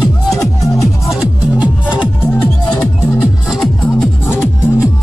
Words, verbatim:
(no speech)